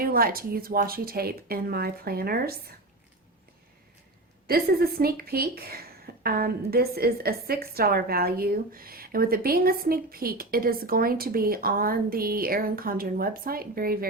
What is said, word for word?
I like to use washi tape in my planners. This is a sneak peek. Um, this is a six dollar value, and with it being a sneak peek, it is going to be on the Erin Condren website very, very